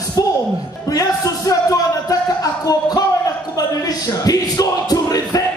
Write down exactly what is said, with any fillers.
He's going to revenge